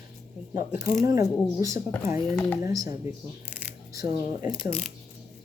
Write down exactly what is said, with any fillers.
Ikaw nang nag-ubos sa papaya nila, sabi ko. So, eto.